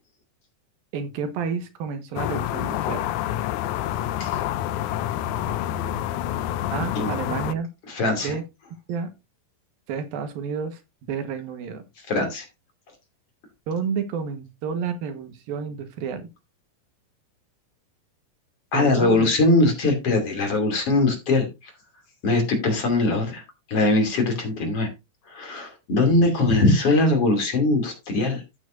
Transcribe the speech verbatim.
¿En qué país comenzó la Revolución Industrial? A, Y- Alemania, Francia, B, Francia, C, Estados Unidos, D, Reino Unido. Francia. ¿Dónde comenzó la Revolución Industrial? Ah, la revolución industrial, espérate, la revolución industrial. No, yo estoy pensando en la otra, la de mil setecientos ochenta y nueve. ¿Dónde comenzó la revolución industrial?